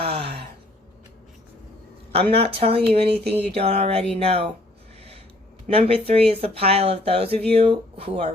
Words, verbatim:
Uh, I'm not telling you anything you don't already know. Number three is the pile of those of you who are